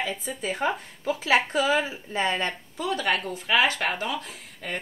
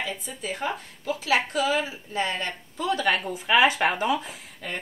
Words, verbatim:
et cetera pour que la colle, la, la poudre à gaufrage, pardon, euh,